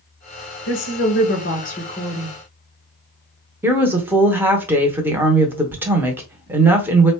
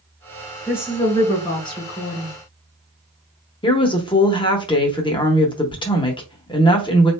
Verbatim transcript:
This is a LibriVox recording. Here was a full half day for the Army of the Potomac, enough in which